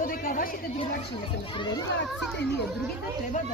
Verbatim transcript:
Додека вашите други акции не се направили, акциите ние другите треба да